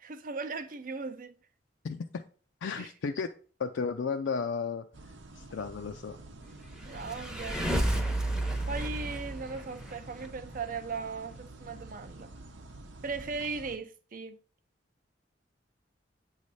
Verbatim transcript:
Cosa con gli occhi chiusi? Perché hai fatto una domanda strana, lo so. No, ovvio. Poi non lo so, aspetta, fammi pensare alla prossima domanda. Preferiresti